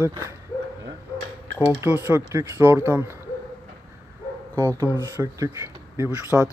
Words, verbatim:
Koltuğu söktük zordan. Koltuğumuzu söktük. Bir buçuk saat